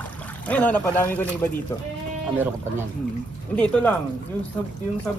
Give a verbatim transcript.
Ayun o, napadami ko na iba dito. Ah, meron ko pa niyan. Hmm. Hindi, ito lang. Yung sub, yung sub